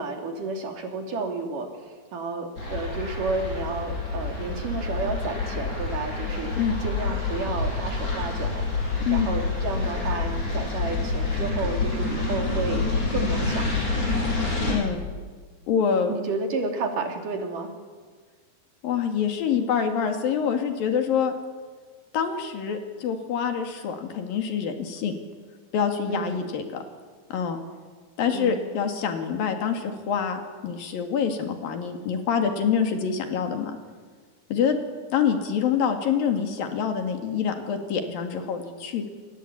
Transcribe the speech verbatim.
啊，我记得小时候教育我，然后呃就说你要呃年轻的时候要攒钱，对吧？就是嗯尽量不要大手大脚，然后嗯这样的话，你攒下来的钱之后，就是以后会更能享受。嗯，我你觉得这个看法是对的吗？哇也是一半儿一半儿，所以我是觉得说，当时就花着爽肯定是人性，不要去压抑这个，嗯。但是嗯要想明白，当时花你是为什么花？你你花的真正是自己想要的吗？我觉得，当你集中到真正你想要的那一两个点上之后，你去